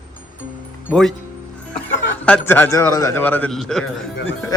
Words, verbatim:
പോയി. അച്ഛാ പറഞ്ഞ അച്ഛൻ പറഞ്ഞില്ല.